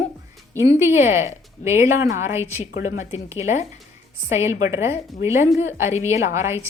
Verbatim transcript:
இந்திய வேளாண் ஆராய்ச்சி குழுமத்தின் கீழே செயல்படுற விலங்கு அறிவியல் ஆராய்ச்சி